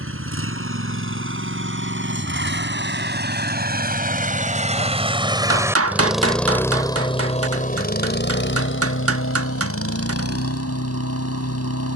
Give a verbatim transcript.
(no speech)